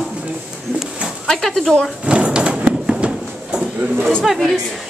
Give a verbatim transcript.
I got the door. This might be useful.